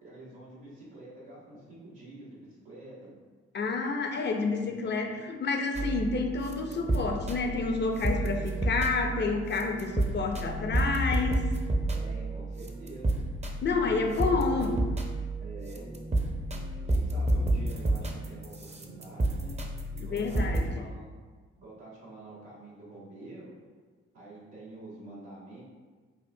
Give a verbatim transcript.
E aí eles vão de bicicleta, gastam cinco dias de bicicleta. Ah, é, de bicicleta. Mas assim, tem todo o suporte, né? Tem os locais para ficar, tem carro de suporte atrás. Tem, com certeza. Não, aí é bom. É, quem sabe um dia eu acho que tem uma oportunidade, né? Verdade. Igual eu tava te falando lá no caminho do Romero, aí tem os mandamentos.